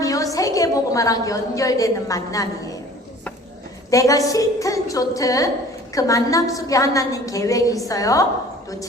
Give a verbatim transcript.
세계복음화랑 연결되는 만남이에요. 내가 싫든 좋든 그 만남 속에 하나님 계획이 있어요. 또